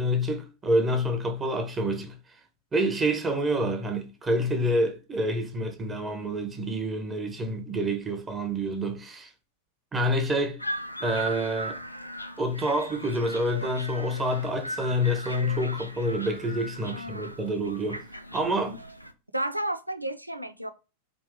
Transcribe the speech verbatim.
açık, öğleden sonra kapalı, akşam açık. Ve şeyi savunuyorlar, hani kaliteli e, hizmetin devamlılığı için, iyi ürünler için gerekiyor falan diyordu. Yani şey e, o tuhaf bir kültür. Mesela öğleden sonra o saatte açsan yani restoran çoğu kapalı ve bekleyeceksin akşama kadar oluyor. Ama Zaten aslında geç yemek yok.